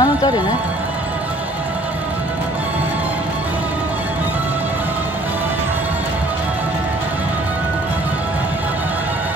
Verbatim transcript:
만 원짜리네.